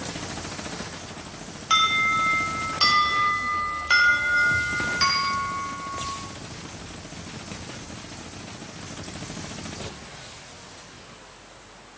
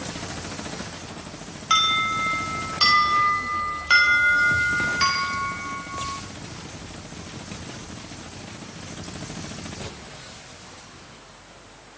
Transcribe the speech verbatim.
(no speech)